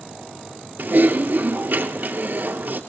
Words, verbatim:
(no speech)